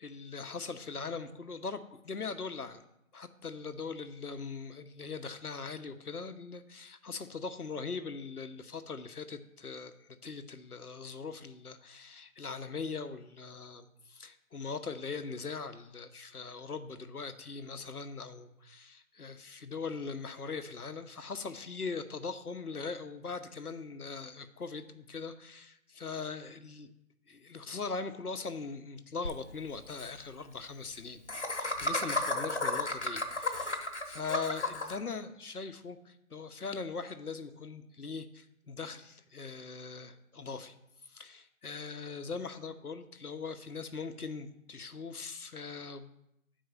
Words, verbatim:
اللي حصل في العالم كله ضرب جميع دول العالم، حتى الدول اللي اللي هي دخلها عالي وكده، اللي حصل تضخم رهيب ال- الفترة اللي فاتت آه، نتيجة الظروف ال- العالمية وال- والمناطق اللي هي النزاع ال- في أوروبا دلوقتي مثلا، أو آه، في دول محورية في العالم، فحصل فيه تضخم لغاية- وبعد كمان آه، الكوفيد وكده. فالاقتصاد العالمي كله أصلا متلخبط من وقتها آخر أربع خمس سنين، لسه ما خرجناش من النقطة دي. فاللي أنا شايفه اللي هو فعلا الواحد لازم يكون ليه دخل آه، إضافي. آه، زي ما حضرتك قلت اللي هو في ناس ممكن تشوف آه،